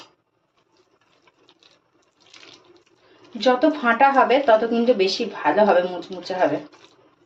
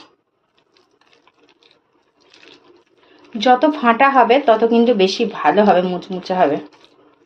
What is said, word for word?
যত ফাটা হবে তত কিন্তু বেশি ভালো হবে, মুচমুচে হবে।